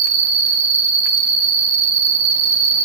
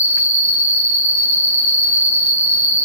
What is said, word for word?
(no speech)